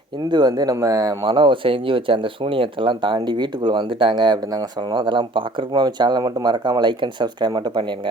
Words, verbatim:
இந்து வந்து நம்ம மனம் செஞ்சு வச்ச அந்த சூனியத்தெல்லாம் தாண்டி வீட்டுக்குள்ளே வந்துட்டாங்க அப்படின்னு நாங்கள் சொன்னோம். அதெல்லாம் பார்க்குறதுக்கு நம்ம சேனலை மட்டும் மறக்காமல் லைக் அண்ட் சப்ஸ்கிரைப் மட்டும் பண்ணிடுங்க.